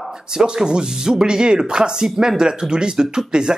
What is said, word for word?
C'est lorsque vous oubliez le principe même de la to-do list, de toutes les